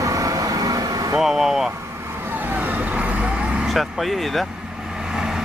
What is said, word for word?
Во, во, во. Сейчас поедет, да?